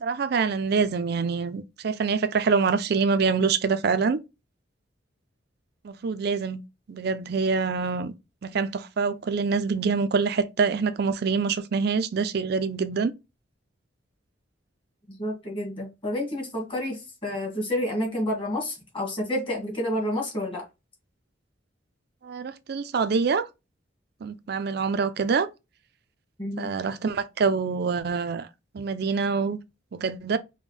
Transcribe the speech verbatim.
صراحة فعلا لازم، يعني شايفة ان هي فكرة حلوة، معرفش ليه ما بيعملوش كده فعلا. المفروض لازم بجد، هي مكان تحفة وكل الناس بتجيها من كل حتة، احنا كمصريين ما شفناهاش، ده شيء غريب جدا. بالظبط جدا. طب انتي بتفكري في تزوري اماكن بره مصر او سافرتي قبل كده بره مصر ولا لا؟ رحت السعودية، كنت بعمل عمرة وكده، مم. فرحت مكة و- والمدينة و- وجدة.